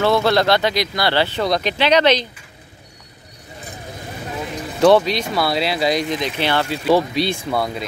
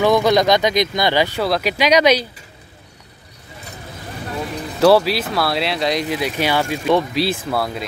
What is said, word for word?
लोगों को लगा था कि इतना रश होगा। कितने का भाई? दो बीस मांग रहे हैं गाइस, ये देखें आप, दो बीस मांग रहे हैं।